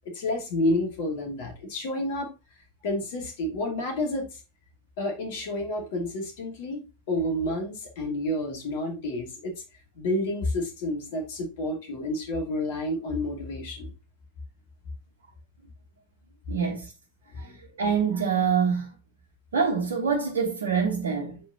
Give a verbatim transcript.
It's less meaningful than that. It's showing up consistently. What matters it's uh, in showing up consistently over months and years, not days. It's building systems that support you instead of relying on motivation. Yes. And, uh, well, so what's the difference there?